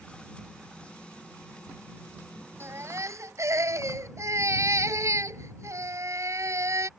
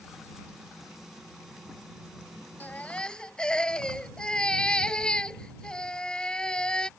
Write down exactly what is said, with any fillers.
(no speech)